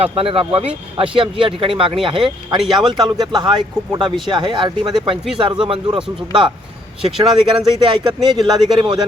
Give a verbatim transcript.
शासनाने राबवावी अशी आमची या ठिकाणी मागणी आहे। आणि यावल तालुक्यातला हा एक खूप मोठा विषय आहे। आर टी मध्ये पंचवीस अर्ज मंजूर असून सुद्धा शिक्षणाधिकाऱ्यांचं इथे ऐकत नाही, जिल्हाधिकारी महोदय